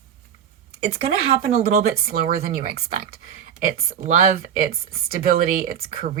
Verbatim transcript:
it's going to happen a little bit slower than you expect. It's love, it's stability, it's career.